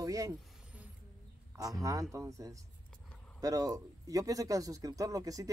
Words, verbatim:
bien. Ajá, entonces. Pero yo pienso que al suscriptor lo que sí tiene